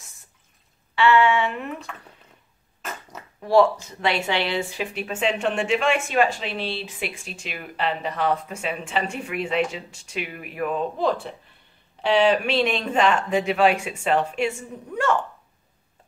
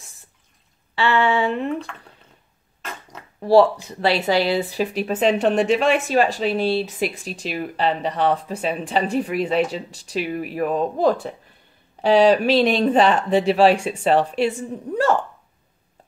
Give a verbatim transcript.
and what they say is fifty percent on the device, you actually need sixty-two point five percent antifreeze agent to your water, uh, meaning that the device itself is not